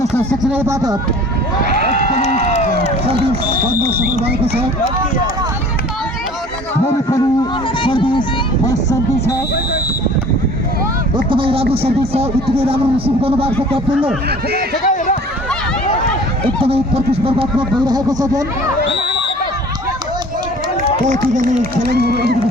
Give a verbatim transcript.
शिक्षणाबाट service गर्न सफल भएको छ। पनि सर्भिस फर्स्ट सर्भिस छ, एकदमै राम्रो सर्भिस छ, उत्तिकै राम्रो रिसिभ गर्नुभएको छ क्याप्टेनले। एकदमै प्रतिस्पर्धात्मक भइरहेको छ गेम। खेलाडीहरू अलिकति